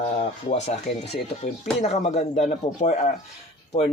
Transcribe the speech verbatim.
uh, kuha sa akin kasi ito po yung pinakamaganda na po for, uh, for